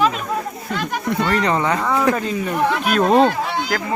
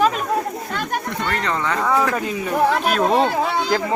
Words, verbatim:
होइन होला एउटा दिन के हो